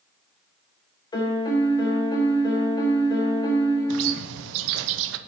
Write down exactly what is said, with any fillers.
(no speech)